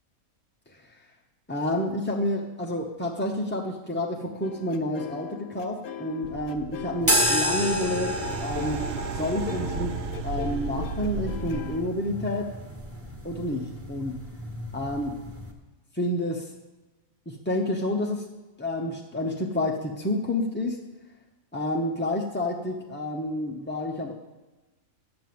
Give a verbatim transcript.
Ähm, ich habe mir, also tatsächlich habe ich gerade vor kurzem ein neues Auto gekauft und ähm, ich habe mir lange überlegt, ähm, soll ich einen Schritt ähm, machen Richtung E-Mobilität oder nicht. Und ähm, finde es, ich denke schon, dass es ähm, ein Stück weit die Zukunft ist. Ähm, gleichzeitig ähm, war ich aber